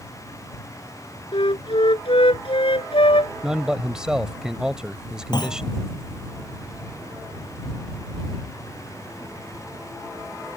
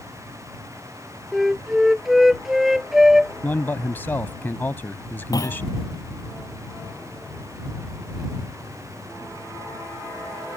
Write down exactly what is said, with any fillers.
None but himself can alter his condition.